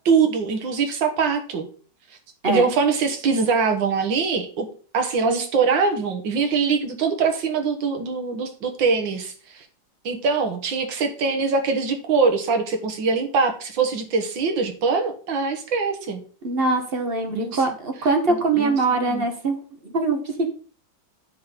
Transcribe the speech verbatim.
tudo, inclusive sapato. Porque É. conforme vocês pisavam ali, o- assim, elas estouravam e vinha aquele líquido todo para cima do, do, do, do- do tênis. Então, tinha que ser tênis aqueles de couro, sabe? Que você conseguia limpar. Porque se fosse de tecido, de pano, ah, esquece. Nossa, eu lembro. E Não, qua- O quanto eu comia não, mora nessa.